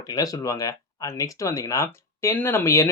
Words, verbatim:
போட்டியில சொல்லுவாங்க. And next வந்தீங்கன்னா, பத்து நம்ம ஏற்கனவே